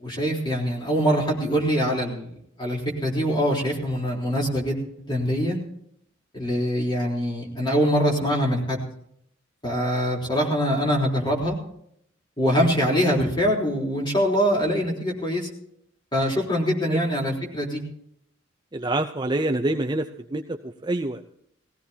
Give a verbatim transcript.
وشايف يعني أنا أول مرة حد يقول لي على ال- على الفكرة دي، وآه شايفها منا- مناسبة جدا ليا، اللي يعني أنا أول مرة أسمعها من حد. فبصراحة أنا أنا هجربها وهمشي عليها بالفعل، وإن شاء الله ألاقي نتيجة كويسة. فشكرا جدا يعني على الفكرة دي. العفو عليّا، أنا دايمًا هنا في خدمتك وفي أي وقت.